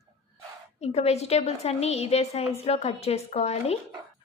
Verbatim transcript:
ఇంకా వెజిటేబుల్స్ అన్నీ ఇదే సైజులో కట్ చేసుకోవాలి.